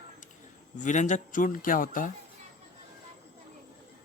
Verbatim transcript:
व्यंजक चूर्ण क्या होता है?